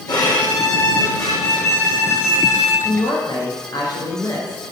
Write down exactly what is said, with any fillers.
And your place actually lives.